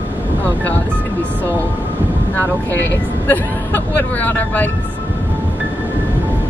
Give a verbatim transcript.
Oh god, this is gonna be so not okay when we're on our bikes.